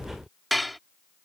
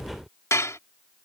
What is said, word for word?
(no speech)